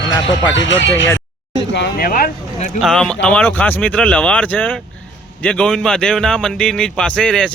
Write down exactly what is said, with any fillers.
અને આ તો પાર્ટી પ્લોટ છે અહીંયા. અમારો ખાસ મિત્ર લવાર છે જે ગોવિંદ મહાદેવના મંદિરની પાસે રહે છે.